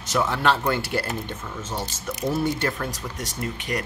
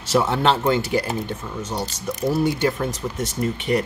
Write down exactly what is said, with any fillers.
So I'm not going to get any different results. The only difference with this new kit